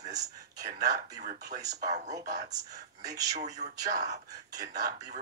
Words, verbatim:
cannot be replaced by robots, make sure your job cannot be replaced